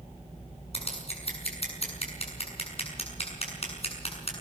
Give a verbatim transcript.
(no speech)